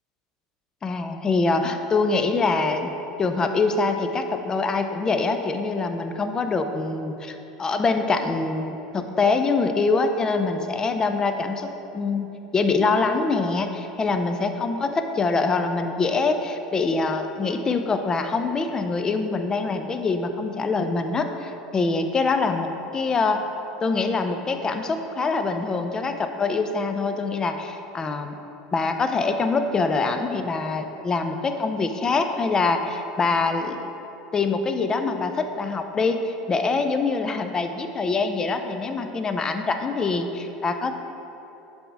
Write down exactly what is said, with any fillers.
À, thì, ờ, tui nghĩ là trường hợp yêu xa thì các cặp đôi ai cũng vậy á, kiểu như là, mình không có được, ừm, ở bên cạnh thực tế với người yêu á, cho nên mình sẽ đâm ra cảm xúc, ừm, dễ bị lo lắng nè, hay là mình sẽ không có thích chờ đợi, hoặc là mình dễ bị, ờ, nghĩ tiêu cực là hông biết là người yêu mình đang làm cái gì mà không trả lời mình á. Thì cái đó là một cái, ơ, tôi nghĩ là một cái cảm xúc khá là bình thường cho các cặp đôi yêu xa thôi. Tôi nghĩ là, à, bà có thể trong lúc chờ đợi ảnh thì bà làm một cái công việc khác, hay là bà tìm một cái gì đó mà bà thích bà học đi, để giống như là bà giết thời gian vậy đó. Thì nếu mà khi nào mà ảnh rảnh thì bà có